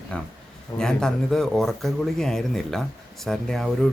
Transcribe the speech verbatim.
ആ ഞാൻ തന്നത് ഉറക്ക ഗുളിക ആയിരുന്നില്ല സാറിൻ്റെ ആ ഒരു